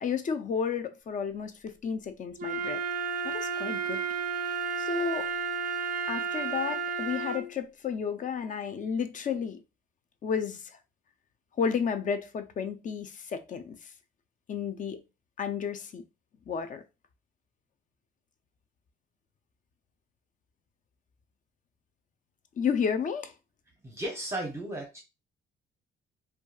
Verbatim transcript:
I used to hold for almost fifteen seconds my breath. That is quite good. So after that, we had a trip for yoga, and I literally was holding my breath for twenty seconds in the undersea water. You hear me? Yes, I do actually.